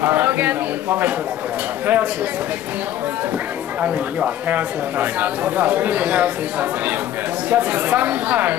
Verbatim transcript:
Logan. Chaos is. I mean, you are chaos. Chaos is. Just sometimes.